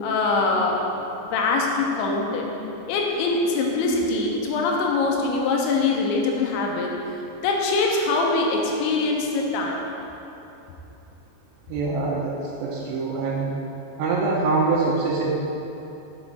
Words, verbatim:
uh, vast to count it. Yet, in simplicity, it's one of the most universally relatable habits that shapes how we experience the time. Yeah, that's that's true. And another harmless obsession